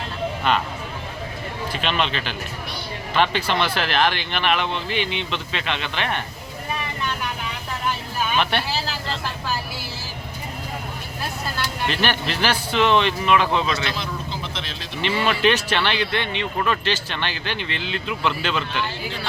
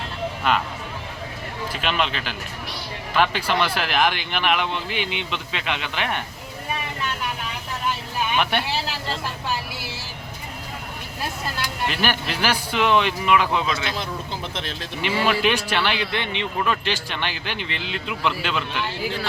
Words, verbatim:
ಹಾಂ, ಚಿಕನ್ ಮಾರ್ಕೆಟಲ್ಲಿ ಟ್ರಾಫಿಕ್ ಸಮಸ್ಯೆ ಅದು, ಯಾರು ಹೆಂಗನ ಹಾಳಾಗೋಗ್ಲಿ ನೀನು ಬದುಕಬೇಕಾಗದ್ರೆ ಮತ್ತೆ ಬಿಸ್ನೆಸ್ ಬಿಸ್ನೆಸ್ ಇದು ನೋಡಕ್ಕೆ ಹೋಗ್ಬೇಡ್ರಿ. ನಿಮ್ಮ ಟೇಸ್ಟ್ ಚೆನ್ನಾಗಿದೆ, ನೀವು ಕೊಡೋ ಟೇಸ್ಟ್ ಚೆನ್ನಾಗಿದೆ, ನೀವು ಎಲ್ಲಿದ್ರೂ ಬಂದೇ ಬರ್ತಾರೆ.